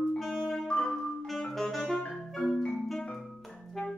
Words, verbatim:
(no speech)